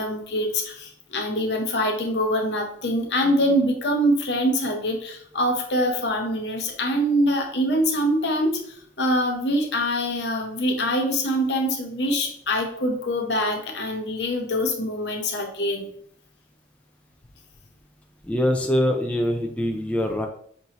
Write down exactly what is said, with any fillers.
some kids and even fighting over nothing and then become friends again after five minutes. And uh, even sometimes uh, wish I uh, we I sometimes wish I could go back and live those moments again. Yes, uh, you, you- you're right.